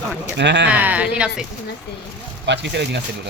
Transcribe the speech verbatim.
Oh, iya. Nah, Lina C. Lina C. पाचवी से Lina C dulu.